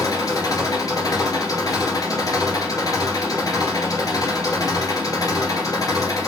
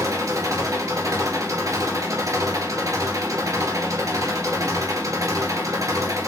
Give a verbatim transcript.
(no speech)